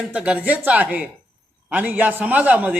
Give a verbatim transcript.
गरजेचं आहे आणि या समाजामध्ये